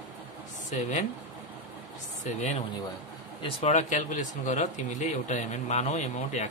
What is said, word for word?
Seven seven हुने भयो। यसबाट क्याल्कुलेसन गर तिमीले एउटा एमाउन्ट मानौ एमाउन्ट